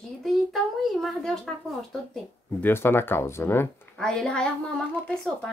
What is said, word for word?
E estamos aí, mas Deus tá conosco todo tempo. Deus tá na causa, né? Aí ele vai arrumar mais uma pessoa pra